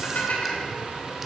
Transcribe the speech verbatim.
(no speech)